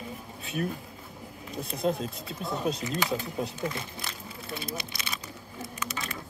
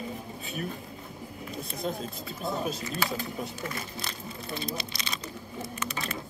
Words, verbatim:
Few. Ça, ça, c'est les petits trucs, ça se passe chez lui, ça se passe chez toi.